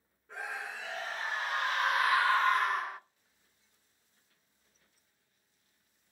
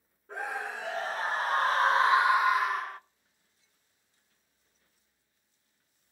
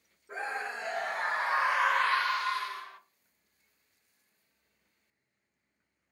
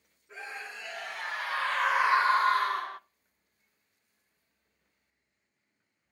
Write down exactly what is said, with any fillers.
(no speech)